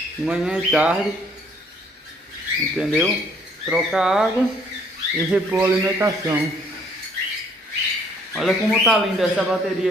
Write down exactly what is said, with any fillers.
de manhã e tarde, entendeu? Trocar água e repor a alimentação. Olha como tá linda essa bateria.